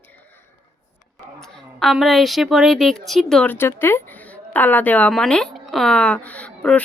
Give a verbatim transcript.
আমরা এসে পরে দেখছি দরজাতে তালা দেওয়া, মানে